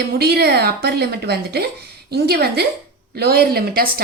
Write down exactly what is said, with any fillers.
முடிகிற upper limit வந்துட்டு இங்கே வந்து லோயர் லிமிட்டாக ஸ்டார்ட்